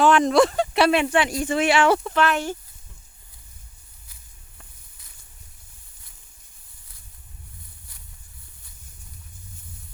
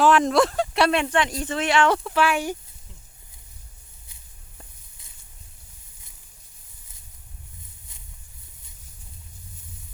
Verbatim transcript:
นอนบ่คอมเมนต์สั่นอีซุยเอาไป